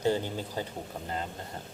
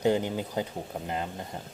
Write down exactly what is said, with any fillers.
เธอนี่ไม่ค่อยถูกกับน้ำนะฮะ